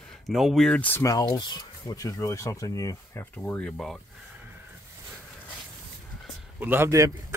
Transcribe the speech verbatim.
No weird smells, which is really something you have to worry about. Would love to have